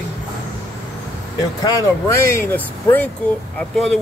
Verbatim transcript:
It kind of rained, a sprinkle. I thought it